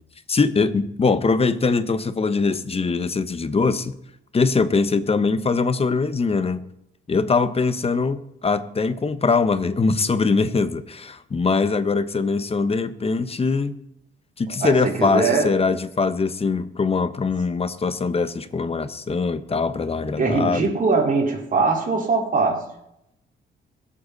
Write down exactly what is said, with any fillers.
Se, eh, bom, aproveitando então que você falou de, rece- de receita de doce, porque assim, eu pensei também em fazer uma sobremesinha, né? Eu tava pensando até em comprar uma, uma sobremesa, mas agora que você mencionou, de repente, o que que Mas seria se fácil, quiser, será, de fazer assim, para uma, para uma situação dessa de comemoração e tal, para dar uma que é agradada? ridiculamente fácil ou só fácil?